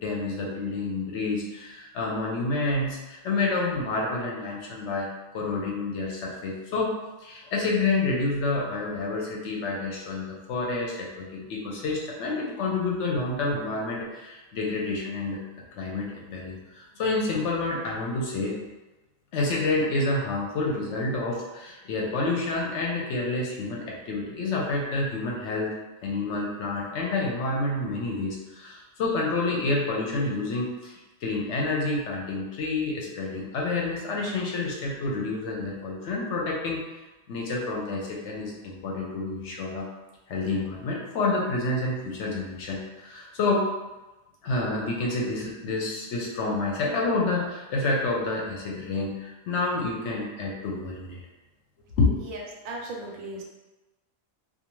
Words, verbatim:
damage the building, raise uh, monuments made of marble and limestone by corroding their surface. So acid rain reduce the biodiversity by destroying the forest, aquatic ecosystem, and it contribute to long-term environment degradation and uh, climate peril. So, in simple word, I want to say acid rain is a harmful result of air pollution and careless human activity. It affect the human health, animal, plant, and the environment in many ways. So, controlling air pollution using clean energy, planting tree, spreading awareness are essential steps to reduce the air pollution and protecting nature from the acid rain is important to ensure a healthy environment for the present and future generation. So, uh, we can say this this is from my side about the effect of the acid rain. Now you can add to more in it. Yes, absolutely.